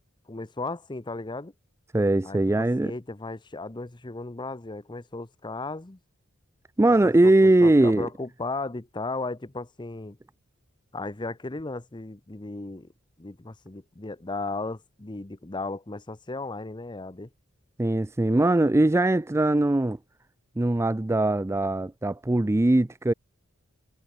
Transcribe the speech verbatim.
Começou assim, tá ligado? Sei, Aí, sei. tipo assim, Aí, eita, vai, a doença chegou no Brasil. Aí começou os casos, a mano, pessoa começou a ficar e. preocupada e tal. Aí, tipo assim, aí veio aquele lance de, de, de, tipo assim, de, de, da aula, de, de, da aula começou a ser online, né? E A D. Sim, sim. Mano, e já entrando num lado da, da, da política.